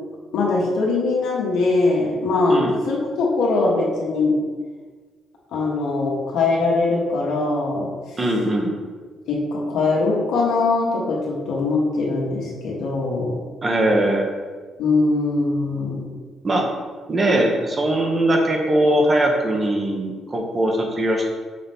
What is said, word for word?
まだ独り身なんで、まあ、うん。住むところは別に、あの、変えられるから、うんうん。実家帰ろうかなとかちょっと思ってるんですけど、ええ、うーん、まあ、ねえ、そんだけこう、早くに高校を卒業し